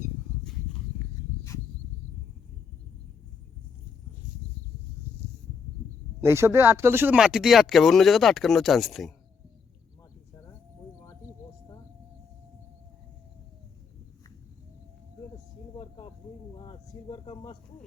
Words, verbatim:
এইসব জায়গায় আটকালে শুধু মাটি দিয়ে আটকাবে, অন্য জায়গায় তো আটকানোর চান্স নেই। সিলভার কাপ সিলভার কাপ মাছ